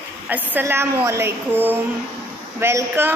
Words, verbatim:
अस्सलामुअलैकुम, वेलकम।